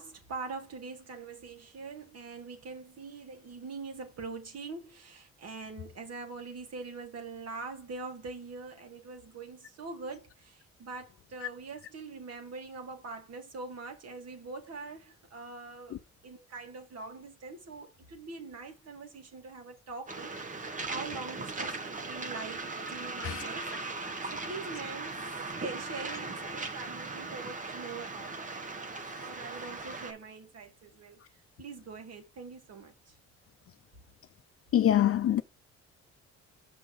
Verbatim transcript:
part of today's conversation, and we can see the evening is approaching. And as I have already said, it was the last day of the year and it was going so good. But uh, we are still remembering our partners so much as we both are uh, in kind of long distance. So it would be a nice conversation to have a talk how long distance would feel like to discuss. So please, ma'am, share share your insights. I'm looking forward to know about it. And I would also share my insights as well. Please go ahead. Thank you so much. Yeah,